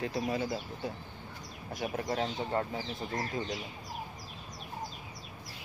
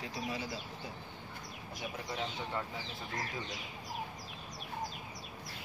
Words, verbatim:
ते तुम्हाला दाखवतो. अशा प्रकारे आमच्या गार्डनरने सजवून ठेवलेलं आहे.